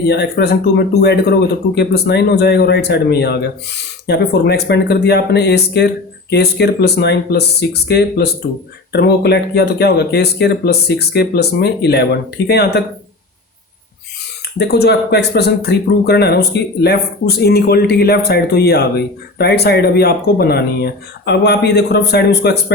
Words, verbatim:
या expression to में to add करोगे तो टू के प्लस नाइन हो जाएगा और राइट साइड में ये आ गया। यहाँ पे फॉर्मूला एक्सपेंड कर दिया आपने, ए स्केयर के square plus nine plus six के प्लस टू, टर्म को कलेक्ट किया तो क्या होगा के स्केयर प्लस सिक्स के प्लस में इलेवन। ठीक है, यहाँ तक देखो जो आपको एक्सप्रेशन थ्री प्रूव करना है ना उसकी लेफ्ट उस इनइक्वालिटी की लेफ्ट साइड तो ये आ गई, राइट साइड अभी आपको बनानी है। अब आप ये देखो लेफ्ट साइड में इसको एक्सपेंड